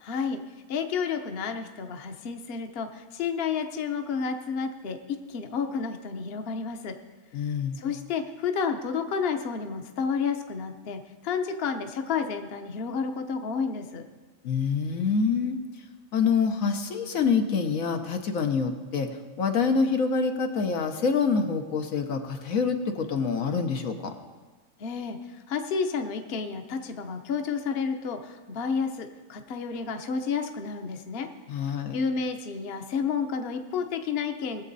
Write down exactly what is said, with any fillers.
はい、影響力のある人が発信すると信頼や注目が集まって一気に多くの人に広がります。うん。そして普段届かない層にも伝わりやすくなって短時間で社会全体に広がることが多いんです。うーん。あの、発信者の意見や立場によって話題の広がり方や世論の方向性が偏るってこともあるんでしょうか？ええ、発信者の意見や立場が強調されるとバイアス、偏りが生じやすくなるんですね。はい。有名人や専門家の一方的な意見